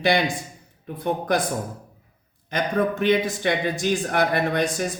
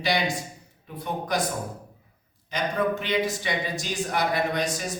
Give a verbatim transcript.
tends to focus on. Appropriate strategies or advices